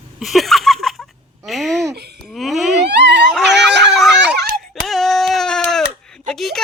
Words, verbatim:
Mm. Mm.